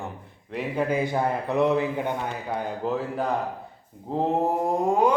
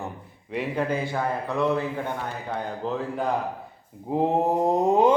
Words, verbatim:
వెంకటేశాయ, కలో వెంకటనాయకాయ, గోవింద గో